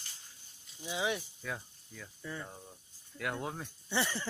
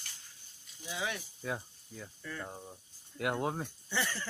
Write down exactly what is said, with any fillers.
Ya wis. Ya, iya. Ya, ya wong.